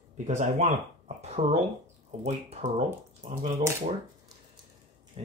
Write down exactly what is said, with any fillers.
because I want a, a pearl, a white pearl. So I'm going to go for it.